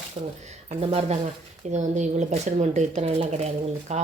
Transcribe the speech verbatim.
அந்த மாதிரி தாங்க. இது வந்து இவ்வளோ மெஷர்மெண்ட்டு இத்தனைலாம் கிடையாது. உங்களுக்கு கா